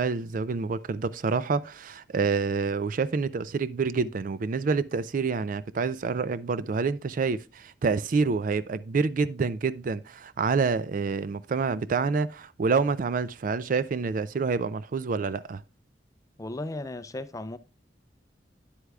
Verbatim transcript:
الزواج المبكر ده بصراحة. آه، وشايف إن تأثيره كبير جدا. وبالنسبة للتأثير يعني أنا كنت عايز أسأل رأيك برضو، هل أنت شايف تأثيره هيبقى كبير جدا جدا على آه، المجتمع بتاعنا؟ ولو ما اتعملش فهل شايف إن تأثيره هيبقى ملحوظ ولا لأ؟ والله يعني انا شايف عموما